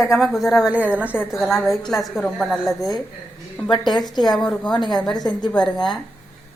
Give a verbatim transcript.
சேர்க்காம குதிரைவாலி அதெல்லாம் சேர்த்துக்கலாம். வெயிட் லாஸ்க்கு ரொம்ப நல்லது, ரொம்ப டேஸ்டியாகவும் இருக்கும். நீங்கள் அது மாதிரி செஞ்சு பாருங்கள்.